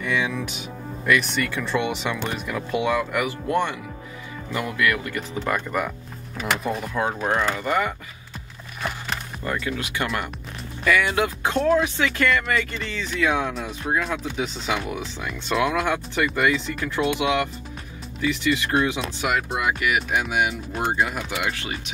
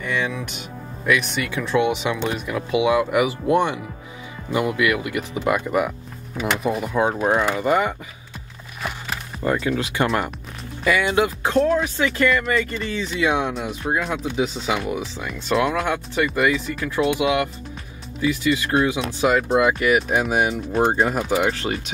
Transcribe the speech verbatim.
and A C control assembly is going to pull out as one, and then we'll be able to get to the back of that. Now with all the hardware out of that, that can just come out. And of course they can't make it easy on us. We're going to have to disassemble this thing. So I'm going to have to take the A C controls off, these two screws on the side bracket, and then we're going to have to actually take